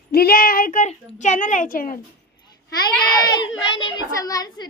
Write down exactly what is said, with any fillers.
लिलिया हाय कर, चॅनल आहे channel. Hi guys, my name is summer.